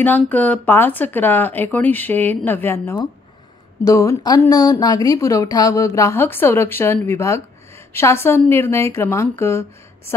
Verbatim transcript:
दिनांक पाच अकरा एकोणीसशे नव्याण्णव. दोन. अन्न नागरी पुरवठा व ग्राहक संरक्षण विभाग शासन निर्णय क्रमांक